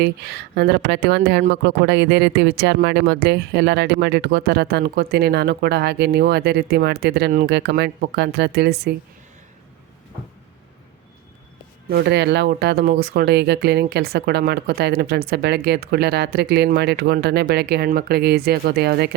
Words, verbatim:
ಅಂದರೆ ಪ್ರತಿಯೊಂದು ಹೆಣ್ಮಕ್ಳು ಕೂಡ ಇದೇ ರೀತಿ ವಿಚಾರ ಮಾಡಿ ಮೊದಲೇ ಎಲ್ಲ ರೆಡಿ ಮಾಡಿ ಇಟ್ಕೋತಾರೆ ಅಂತ ಅನ್ಕೋತೀನಿ ನಾನು ಕೂಡ. ಹಾಗೆ ನೀವು ಅದೇ ರೀತಿ ಮಾಡ್ತಿದ್ರೆ ನನಗೆ ಕಮೆಂಟ್ ಮುಖಾಂತರ ತಿಳಿಸಿ. ನೋಡ್ರಿ ಎಲ್ಲ ಊಟ ಅದು ಮುಗಿಸ್ಕೊಂಡು ಈಗ ಕ್ಲೀನಿಂಗ್ ಕೆಲಸ ಕೂಡ ಮಾಡ್ಕೋತಾ ಇದ್ದೀನಿ ಫ್ರೆಂಡ್ಸ್. ಬೆಳಗ್ಗೆ ಎದ್ದು ಕೂಡಲೇ ರಾತ್ರಿ ಕ್ಲೀನ್ ಮಾಡಿ ಇಟ್ಕೊಂಡ್ರೆ ಬೆಳಗ್ಗೆ ಹೆಣ್ಮಕ್ಳಿಗೆ ಈಸಿ ಆಗೋದು ಯಾವುದೇ